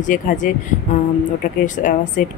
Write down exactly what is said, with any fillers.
যে কাজে ওটাকে সেট